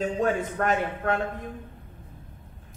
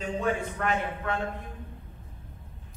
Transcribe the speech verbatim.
than what is right in front of you.